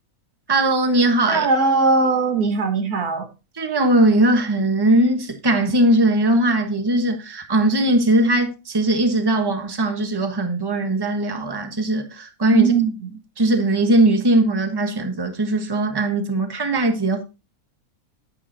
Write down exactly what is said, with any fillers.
Hello，你好呀。Hello，你好，你好。最近我有一个很感兴趣的一个话题，就是，嗯，最近其实它其实一直在网上，就是有很多人在聊啦，就是关于这个，嗯就是可能一些女性朋友她选择，就是说，啊，你怎么看待结婚？